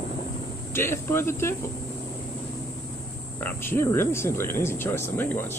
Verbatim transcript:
Death by the Devil. Oh, gee, really seems like an easy choice to me. Watch.